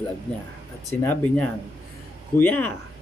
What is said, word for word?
vlog niya. At sinabi niya, Kuya,